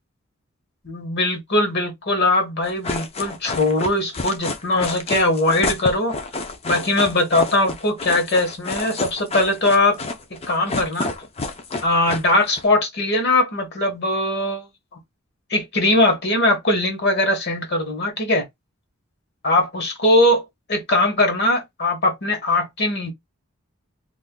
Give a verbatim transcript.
बिल्कुल बिल्कुल, आप भाई बिल्कुल छोड़ो इसको, जितना हो सके अवॉइड करो। बाकी मैं बताता हूँ आपको क्या क्या इसमें है। सबसे पहले तो आप एक काम करना, डार्क स्पॉट्स के लिए ना आप मतलब अ, एक क्रीम आती है, मैं आपको लिंक वगैरह सेंड कर दूंगा, ठीक है। आप उसको एक काम करना, आप अपने आँख के नीचे,